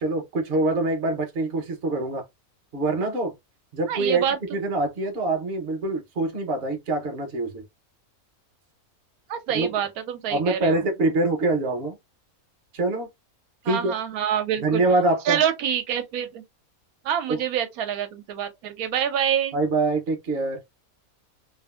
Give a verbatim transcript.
चलो कुछ होगा तो मैं एक बार बचने की कोशिश तो करूँगा। वरना तो जब हाँ, कोई ये ऐसी बात तो सिचुएशन आती है तो आदमी बिल्कुल सोच नहीं पाता कि क्या करना चाहिए उसे। हाँ, सही मतलब बात है, तुम सही अब मैं कह रहे पहले हो। से प्रिपेयर होके आ जाऊँगा। चलो हाँ ठीक है, हाँ हाँ, बिल्कुल। धन्यवाद आपका। चलो ठीक है फिर। हाँ, मुझे भी अच्छा लगा तुमसे बात करके। Bye bye. Bye bye, take care.